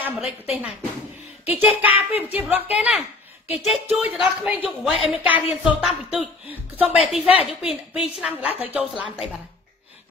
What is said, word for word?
America tên này cái chế cà phê chế rót cái này cái chế chui thì đó không dùng với em cái riêng số tam bị tôi xong bè tí phê chú pin pin năm cái lá thời châu làm tay bà này